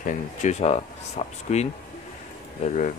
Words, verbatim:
can choose a sub screen, the